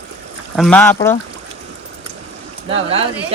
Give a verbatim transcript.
અને માં આપણો